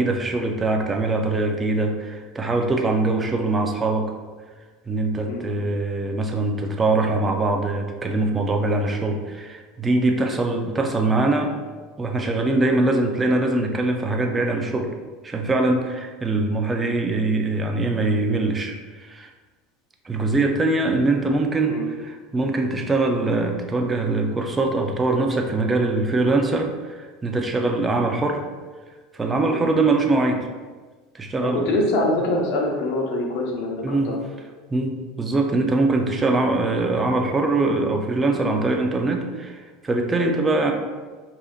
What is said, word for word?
في الشغل بتاعك تعملها بطريقة جديدة، تحاول تطلع من جو الشغل مع أصحابك، إن أنت ت- مثلا تطلعوا رحلة مع بعض، تتكلموا في موضوع بعيد عن الشغل. دي دي بتحصل بتحصل معانا واحنا شغالين دايما، لازم تلاقينا لازم نتكلم في حاجات بعيدة عن الشغل عشان فعلا الواحد ي- ي- يعني ايه ما يملش. الجزئية التانية إن أنت ممكن ممكن تشتغل، آه، تتوجه للكورسات أو تطور نفسك في مجال الفريلانسر، إن أنت تشتغل عمل حر. فالعمل الحر ده ملوش مواعيد، كنت تشتغل. لسه على فكرة هسألك في النقطة دي، كويس إنك مم. ذكرتها. مم. بالظبط، ان انت ممكن تشتغل عم- آه، عمل حر او فريلانسر عن طريق الانترنت. فبالتالي انت بقى